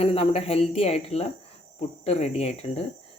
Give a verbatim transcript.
അങ്ങനെ നമ്മുടെ ഹെൽത്തി ആയിട്ടുള്ള പുട്ട് റെഡി ആയിട്ടുണ്ട്.